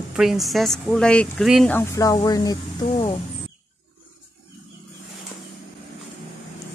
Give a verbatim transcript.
Princess, kulay green ang flower nito.